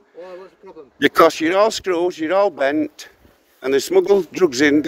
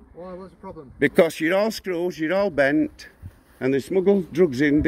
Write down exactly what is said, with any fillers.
Why, what's the problem? Because you're all screws, you're all bent, and they smuggle drugs in.